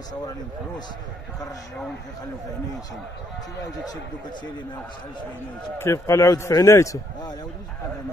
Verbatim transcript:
يصور عليهم فلوس وكنرجعوهم كنخليو في عنايتهم. شي واحد تشدو كتسالي معاه وكتخلي في عنايته. كيبقى العود في عنايته. اه العود